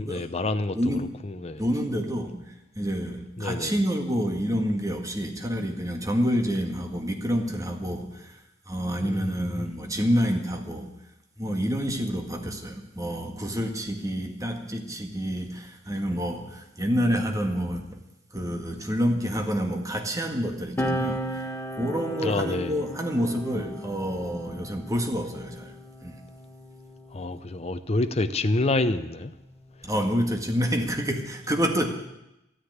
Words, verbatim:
네, 말하는 것도 노는, 그렇고 네. 노는데도 이제 같이 네네. 놀고 이런 게 없이 차라리 그냥 정글잼하고 미끄럼틀하고 어, 아니면은 뭐 짚라인 타고 뭐 이런 식으로 바뀌었어요. 뭐 구슬치기, 딱지치기 아니면 뭐 옛날에 하던 뭐 그 줄넘기 하거나 뭐 같이 하는 것들 있잖아요. 그런 거 아, 하는, 네. 거, 하는 모습을 어, 요새는 볼 수가 없어요, 잘. 음. 아, 그죠. 어, 놀이터에 짚라인이 있나요? 어, 놀이터에 짚라인 그게 그것도